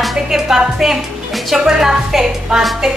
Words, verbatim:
Latte che batte, il cioccolatte batte